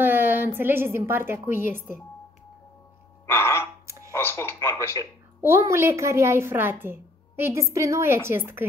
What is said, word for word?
Înțelegeți din partea cui este. Aha, ascult cu mare plăcere. Omule care ai, frate, e despre noi acest câine.